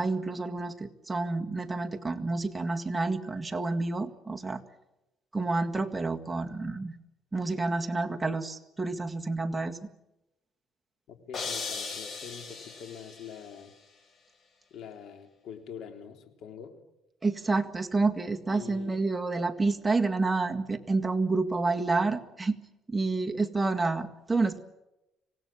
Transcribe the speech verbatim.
Hay incluso algunos que son netamente con música nacional y con show en vivo, o sea, como antro, pero con música nacional, porque a los turistas les encanta eso. Ok, como para conocer un poquito más la, la cultura, ¿no? Supongo. Exacto, es como que estás en medio de la pista y de la nada entra un grupo a bailar y es toda una, toda una